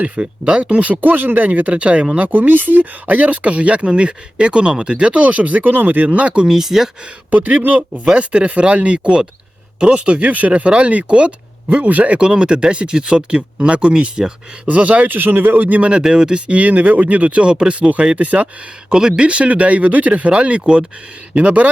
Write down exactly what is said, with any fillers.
тарифи, да? Тому що кожен день витрачаємо на комісії, а я розкажу, як на них економити. Для того, щоб зекономити на комісіях, потрібно ввести реферальний код. Просто ввівши реферальний код, ви вже економите десять відсотків на комісіях. Зважаючи, що не ви одні мене дивитесь і не ви одні до цього прислухаєтеся, коли більше людей ведуть реферальний код і набирають